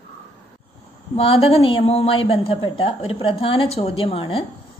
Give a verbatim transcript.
വാതക നിയമവുമായി ബന്ധപ്പെട്ട ഒരു പ്രധാന ചോദ്യമാണ്